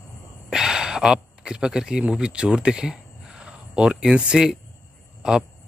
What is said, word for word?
आप कृपया करके ये मूवी ज़रूर देखें और इनसे आप